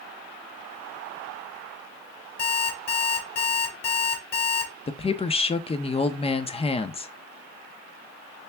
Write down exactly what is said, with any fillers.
The paper shook in the old man's hands.